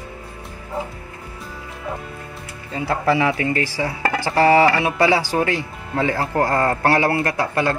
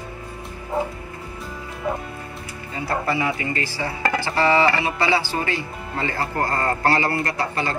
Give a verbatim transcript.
Yan, takpan natin guys. At saka ano pala, sorry, mali ako, uh, pangalawang gata pala.